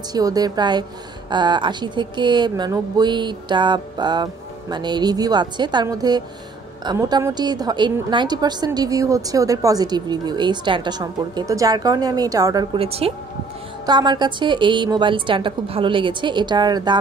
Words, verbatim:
ওদের প্রায় আশি থেকে নব্বইটা মানে রিভিউ আছে, তার মধ্যে মোটামুটি নাইনটি পার্সেন্ট রিভিউ হচ্ছে ওদের পজিটিভ রিভিউ এই স্ট্যান্ডটা সম্পর্কে। তো যার কারণে আমি এটা অর্ডার করেছি। তো আমার কাছে এই মোবাইল স্ট্যান্ডটা খুব ভালো লেগেছে। এটার দাম